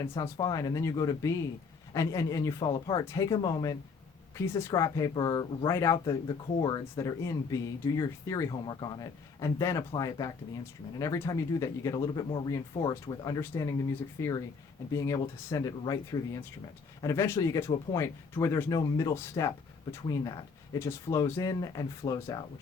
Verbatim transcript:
and it sounds fine, and then you go to B, and, and, and you fall apart. Take a moment, piece of scrap paper, write out the, the chords that are in B, do your theory homework on it, and then apply it back to the instrument. And every time you do that, you get a little bit more reinforced with understanding the music theory and being able to send it right through the instrument. And eventually you get to a point to where there's no middle step between that. It just flows in and flows out, which